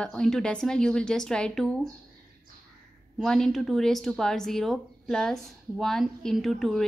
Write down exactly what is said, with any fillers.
into decimal, you will just try to one into two raised to power zero plus one into two